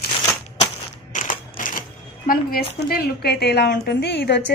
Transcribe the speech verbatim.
మనకు వేసుకుంటే లుక్ అయితే ఇలా ఉంటుంది. ఇది వచ్చే